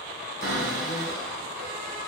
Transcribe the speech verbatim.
(no speech)